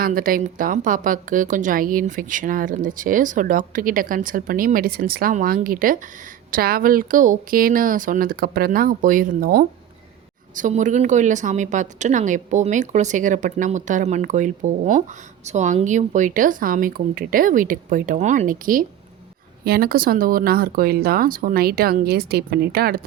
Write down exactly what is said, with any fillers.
அந்த டைமுக்கு தான் பாப்பாவுக்கு கொஞ்சம் ஐ இன்ஃபெக்ஷனாக இருந்துச்சு. ஸோ டாக்டர்கிட்ட கன்சல்ட் பண்ணி மெடிசன்ஸ்லாம் வாங்கிட்டு ட்ராவலுக்கு ஓகேன்னு சொன்னதுக்கப்புறம் தான் போயிருந்தோம். ஸோ முருகன் கோயிலில் சாமி பார்த்துட்டு நாங்கள் எப்போவுமே குலசேகரப்பட்டினம் முத்தாரம்மன் கோயில் போவோம். ஸோ அங்கேயும் போயிட்டு சாமி கும்பிட்டுட்டு வீட்டுக்கு போயிட்டோம். அன்றைக்கி எனக்கு சொந்த ஊர் நாகர்கோயில் தான். ஸோ நைட்டு அங்கேயே ஸ்டே பண்ணிவிட்டு அடுத்த